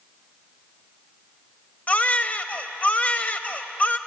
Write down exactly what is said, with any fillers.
(no speech)